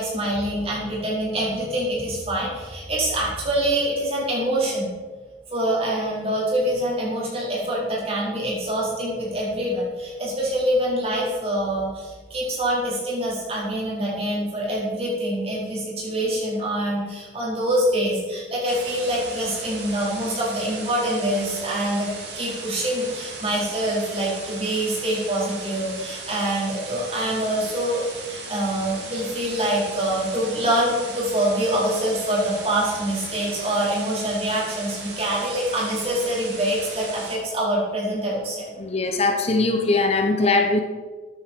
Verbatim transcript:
smiling and pretending everything it is fine. It's actually it is an emotion for, and also it is an emotional effort that can be exhausting with everyone, especially when life uh, keeps on testing us again and again for everything, every situation. On on those days, like I feel like resting uh, most of the important days and keep pushing myself like to be stay positive, and and also uh, we feel like uh, to learn to forgive ourselves for the past mistakes or emotional reactions we carry like unnecessary weights that affects our present, I would say. Yes, absolutely, and I'm glad we